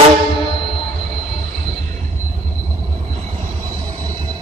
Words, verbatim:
(no speech)